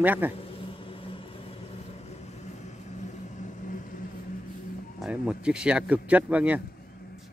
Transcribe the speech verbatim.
mét này. Đấy, một chiếc xe cực chất bác nhé.